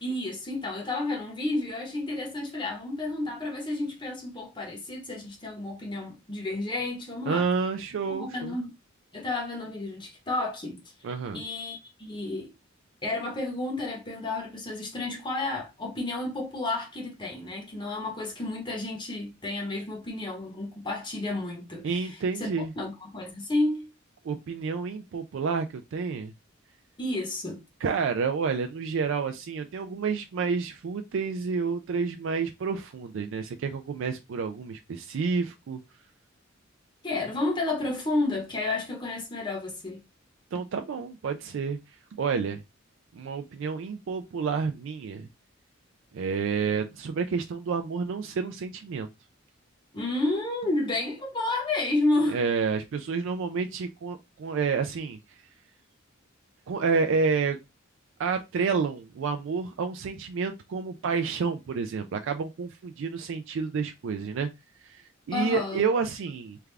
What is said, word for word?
Isso, então, eu tava vendo um vídeo e eu achei interessante, falei, ah, vamos perguntar pra ver se a gente pensa um pouco parecido, se a gente tem alguma opinião divergente, vamos lá. Ah, show, Eu tava show. vendo eu tava vendo um vídeo no TikTok Aham. e, e era uma pergunta, né, perguntava para pessoas estranhas qual é a opinião impopular que ele tem, né, que não é uma coisa que muita gente tem a mesma opinião, não compartilha muito. Você tem Entendi. alguma coisa assim? Opinião impopular que eu tenho? Isso. Cara, olha, no geral, assim, eu tenho algumas mais fúteis e outras mais profundas, né? Você quer que eu comece por alguma específico? Quero. Vamos pela profunda, porque aí eu acho que eu conheço melhor você. Então tá bom, pode ser. Olha, uma opinião impopular minha é sobre a questão do amor não ser um sentimento. Hum, bem popular mesmo. É, as pessoas normalmente, com, com- é, assim, com- é, é, atrelam o amor a um sentimento como paixão, por exemplo. Acabam confundindo o sentido das coisas, né? E eu, Aham. assim,